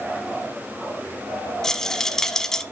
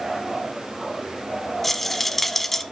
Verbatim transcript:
(no speech)